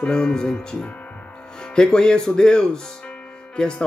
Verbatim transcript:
planos em Ti. Reconheço, Deus, que esta